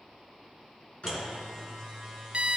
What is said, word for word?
(no speech)